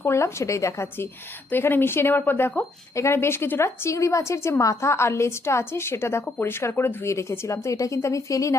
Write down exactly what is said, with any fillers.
করলাম সেটাই দেখাচ্ছি। তো এখানে মিশিয়ে নেওয়ার পর দেখো এখানে বেশ কিছুটা চিংড়ি মাছের যে মাথা আর লেজটা আছে সেটা দেখো পরিষ্কার করে ধুয়ে রেখেছিলাম। তো এটা কিন্তু আমি ফেলি না,